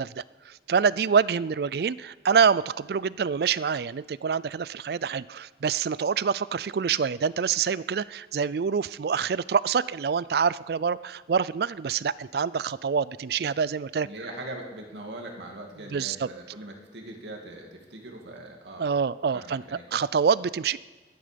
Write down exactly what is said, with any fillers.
ده. فأنا دي وجه من الوجهين أنا متقبّله جدًا وماشي معاه، يعني أنت يكون عندك هدف في الحياة ده حلو، بس ما تقعدش بقى تفكّر فيه كل شوية، ده أنت بس سايبه كده زي ما بيقولوا في مؤخرة رأسك، اللي هو أنت عارفه كده ورا ورا في دماغك، بس لأ، أنت عندك خطوات بتمشيها بقى زي ما قُلت لك. اللي هي حاجة ب بتنوّرك مع الوقت كده، اللي هي ت بالضبط. كل ما تفتكر كده ت تفتكره ف آه، آه، آه، فاهمك فأنت أيوه. خطوات بتمشي